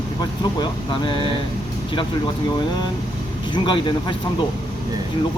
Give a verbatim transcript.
백 팔십 틀었고요. 그 다음에 네. 진압전류 같은 경우에는 기준각이 되는 팔십삼 도 네. 기준을 놓고